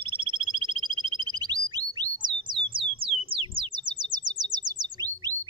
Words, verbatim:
(no speech)